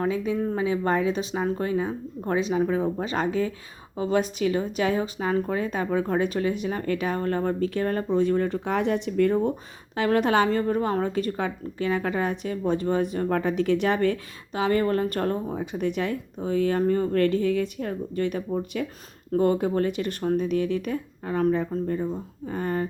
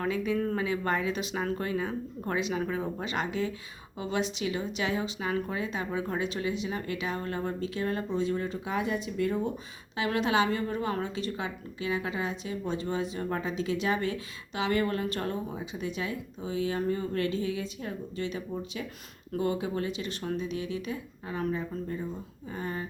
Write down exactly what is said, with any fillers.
অনেক দিন মানে বাইরে তো স্নান করি না, ঘরে স্নান করে অভ্যাস, আগে অভ্যাস ছিল। যাই হোক, স্নান করে তারপর ঘরে চলে এসেছিলাম। এটা হলো আবার বিকেলবেলা, প্রোজি বলে একটু কাজ আছে, বেরোবো। তাই বললাম তাহলে আমিও বেরোবো, আমারও কিছু কাট কেনাকাটার আছে, বজবজ বাটার দিকে যাবে। তো আমিও বললাম চলো একসাথে যাই। তো এই আমিও রেডি হয়ে গেছি, আর জয়িতা পড়ছে, গৌকে বলেছে একটু সন্ধে দিয়ে দিতে, আর আমরা এখন বেরোবো। আর